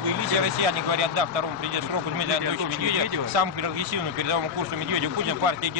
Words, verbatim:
Элите россияне говорят, да, второму президентскому сроку Дмитрия Анатольевича Медведева, самому прогрессивному передовому курсу Медведева Путина партия